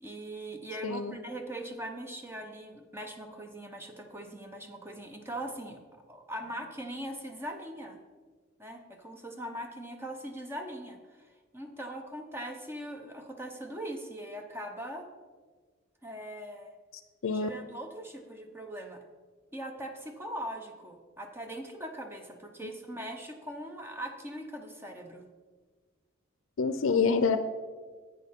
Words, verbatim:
E, e aí você, de Sim. repente, vai mexer ali, mexe uma coisinha, mexe outra coisinha, mexe uma coisinha. Então, assim, a maquininha se desalinha, né? É como se fosse uma maquininha que ela se desalinha. Então, acontece, acontece tudo isso. E aí acaba, é, gerando Sim. outros tipos de problema. E até psicológico, até dentro da cabeça, porque isso mexe com a química do cérebro. Sim, sim, e ainda